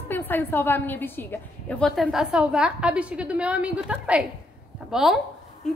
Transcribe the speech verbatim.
pensar em salvar a minha bexiga. Eu vou tentar salvar a bexiga do meu amigo também, tá bom?